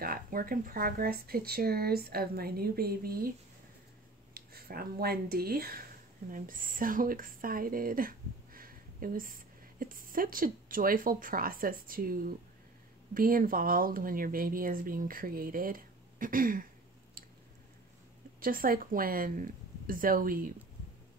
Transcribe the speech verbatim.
Got work in progress pictures of my new baby from Wendy, and I'm so excited. It was, it's such a joyful process to be involved when your baby is being created. Just like when Zoe